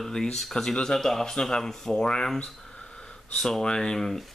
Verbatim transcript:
these, because he does have the option of having four arms. So um,